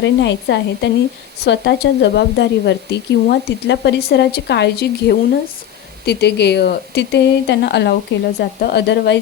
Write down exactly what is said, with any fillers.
न्यायचं आहे त्यांनी स्वतःच्या जबाबदारीवरती किंवा तिथल्या परिसराची काळजी घेऊनच तिथे गे तिथे त्यांना अलाउ केलं जातं. अदरवाईज